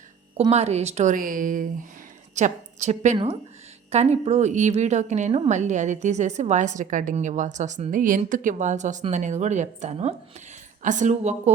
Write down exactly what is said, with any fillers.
కుమారి story చెప్ చెప్పాను కానీ ఇప్పుడు ఈ వీడియోకి నేను మళ్ళీ అది తీసేసి వాయిస్ రికార్డింగ్ ఇవ్వాల్సి వస్తుంది. ఎందుకు ఇవ్వాల్సి వస్తుంది అనేది కూడా చెప్తాను. అసలు ఒక్కో